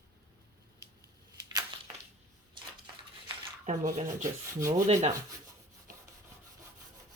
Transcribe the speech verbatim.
And we're going to just smooth it down.